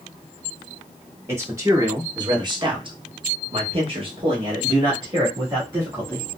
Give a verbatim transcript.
Its material is rather stout. My pincers pulling at it do not tear it without difficulty.